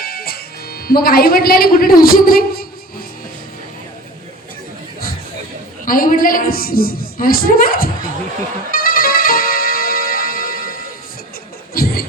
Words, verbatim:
मग आई वडिलांनी कुठे ठेवशील रे? आई वडिलांनी आश्रमात